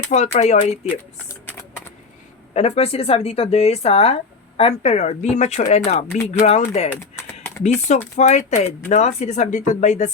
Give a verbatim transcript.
fall priorities. And of course, sinasabi dito, there is a emperor. Be mature enough. Be grounded. Be supported, no? Sinasabi dito by the